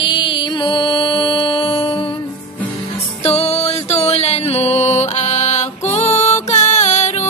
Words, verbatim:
Tultulan mo